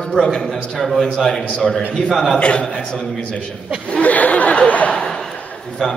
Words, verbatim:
was broken, has terrible anxiety disorder, and he found out that I'm an excellent musician. He found